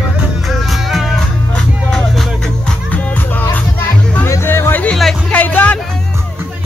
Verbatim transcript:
Vậy thì mấy gì lại ngày đơn